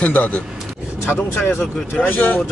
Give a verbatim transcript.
스탠다드. 자동차에서 그 드라이빙 모드